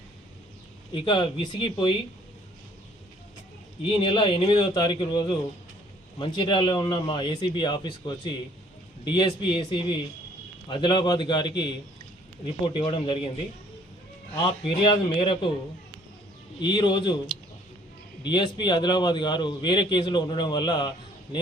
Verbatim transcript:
ఇక విసిగిపోయి ఈ నెల ఎనిమిదవ తారీఖు రోజు మంచిర్యాలలో ఉన్న మా ఏసీబీ ఆఫీస్కి వచ్చి డిఎస్పీ ఏసీబీ ఆదిలాబాద్ గారికి రిపోర్ట్ ఇవ్వడం జరిగింది. ఆ ఫిర్యాదు మేరకు ఈరోజు డిఎస్పీ ఆదిలాబాద్ గారు వేరే కేసులో ఉండడం వల్ల